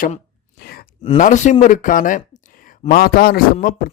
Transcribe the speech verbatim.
கஷ்டம். நரசிம்மருக்கான மாதா நரசிம்ம